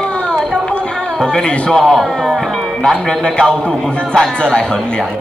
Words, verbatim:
我跟你说哦，男人的高度不是站这来衡量。